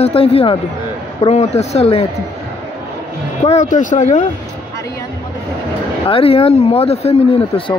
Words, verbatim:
Está enviando. É. Pronto, excelente. Qual é o teu Instagram? Ariane Moda Feminina. Ariane Moda Feminina, pessoal.